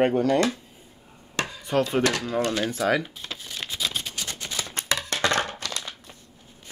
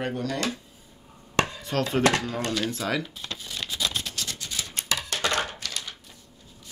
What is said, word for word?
regular name. So hopefully there's none on the inside.